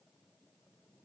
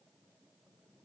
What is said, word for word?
(no speech)